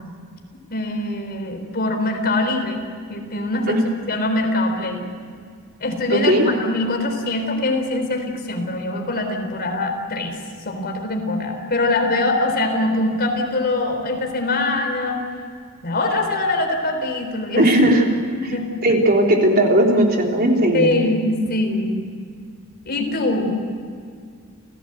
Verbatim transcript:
eh, por Mercado Libre, que tiene una sección que se llama Mercado Play. Estoy viendo Ok. como el mil cuatrocientos, que es de ciencia ficción, pero yo voy por la temporada tres, son cuatro temporadas. Pero las veo, o sea, como que un capítulo esta semana, la otra semana el otro capítulo, y así. Sí, como que te tardas mucho, ¿no? En seguir. Sí, sí. ¿Y tú?